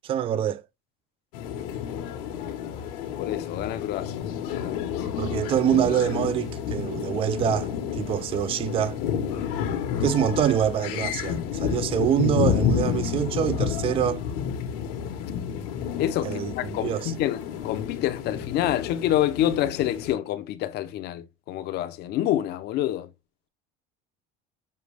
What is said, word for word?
Ya me acordé. Por eso, gana Croacia. Porque todo el mundo habló de Modric, que de vuelta, tipo cebollita. Que es un montón igual para Croacia. Salió segundo en el Mundial dos mil dieciocho y tercero. Eso que el, compiten, compiten hasta el final. Yo quiero ver qué otra selección compite hasta el final, como Croacia. Ninguna, boludo.